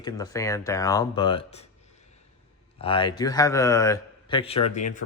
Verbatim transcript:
taking the fan down, but I do have a picture of the information